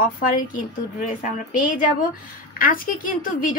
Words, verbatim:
অফারের কিন্তু ড্রেস আমরা পেয়ে যাব। আজকে কিন্তু ভিডিও